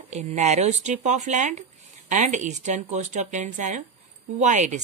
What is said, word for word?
a narrow strip of land and eastern coastal plains are wide